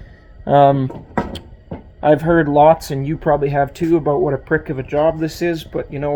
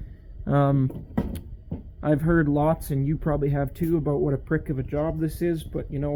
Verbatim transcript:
Um, I've heard lots, and you probably have too, about what a prick of a job this is, but you know